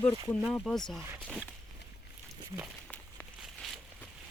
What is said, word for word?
виборку на базар.